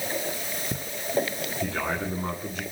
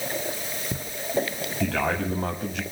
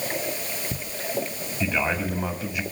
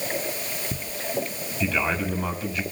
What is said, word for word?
He died in the month of June.